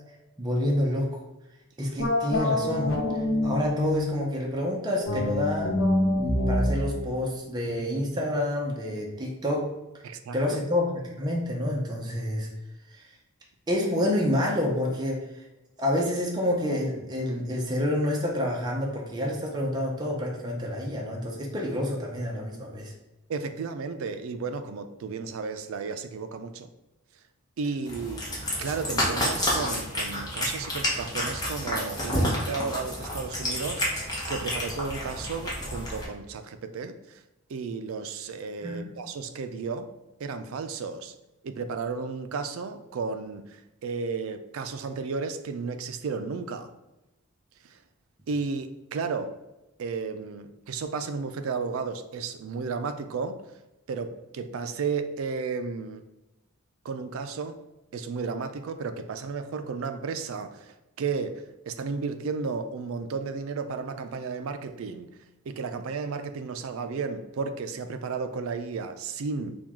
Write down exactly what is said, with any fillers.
volviendo loco. Es que tienes razón. Ahora todo es como que le preguntas, te lo da mm, para hacer los posts de Instagram, de TikTok, te lo hace Exacto. todo prácticamente, ¿no? Entonces, es bueno y malo, porque a veces es como que el, el cerebro no está trabajando porque ya le estás preguntando todo prácticamente a la I A, ¿no? Entonces, es peligroso también a la misma vez. Efectivamente, y bueno, como tú bien sabes, la I A se equivoca mucho. Y claro, te encuentras con, con casos y preocupaciones como el presidente de abogados de Estados Unidos se preparó todo un caso junto con ChatGPT y los eh, casos que dio eran falsos. Y prepararon un caso con eh, casos anteriores que no existieron nunca. Y claro, eh, que eso pase en un bufete de abogados es muy dramático, pero que pase eh, con un caso es muy dramático, pero que pase a lo mejor con una empresa que están invirtiendo un montón de dinero para una campaña de marketing y que la campaña de marketing no salga bien porque se ha preparado con la I A sin